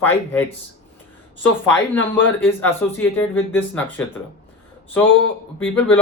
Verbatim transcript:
five heads. So five number is associated with this nakshatra. So people belong